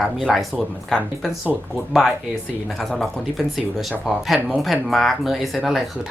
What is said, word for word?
มีหลายสูตรเหมือนกันนี่เป็นสูตร Goodbye เอ ซี นะคะสำหรับคนที่เป็นสิวโดยเฉพาะแผ่นมงแผ่นมาร์กเนื้อเอเซนอะไรคือ